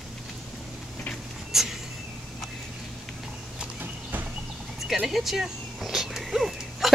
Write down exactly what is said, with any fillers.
It's gonna hit you. Ooh.